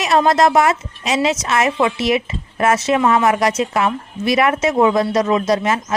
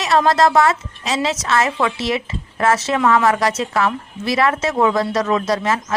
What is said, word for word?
Ahmedabad N H I forty eight राष्ट्रीय महामार्गाचे काम विरार ते घोडबंदर रोड दरम्यान